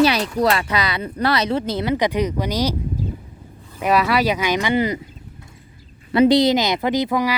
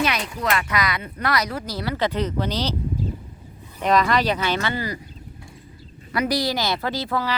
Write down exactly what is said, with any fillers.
ใหญ่กว่าถ้าน้อยรุดหนีมันกระถือกว่านี้แต่ว่าเฮาอยากให้มันมันดีแน่พอดีพองาม